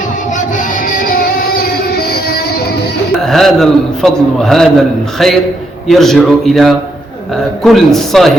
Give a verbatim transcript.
هذا الفضل وهذا الخير يرجع إلى كل صاحب